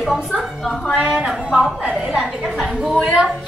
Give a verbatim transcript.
Công sức, hoa nè, bong bóng là để làm cho các bạn vui á.